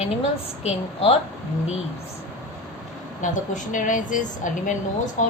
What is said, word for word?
animal skin or leaves. Now the question arises, early man knows how